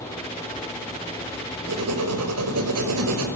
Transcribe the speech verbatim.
(no speech)